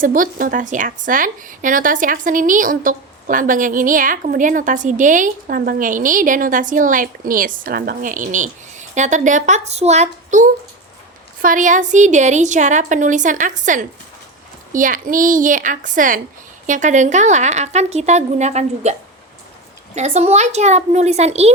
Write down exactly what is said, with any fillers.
disebut notasi aksen. Nah, notasi aksen ini untuk lambang yang ini ya. Kemudian notasi D lambangnya ini, dan notasi Leibniz lambangnya ini. Nah, terdapat suatu variasi dari cara penulisan aksen, yakni Y aksen, yang kadangkala akan kita gunakan juga. Nah, semua cara penulisan ini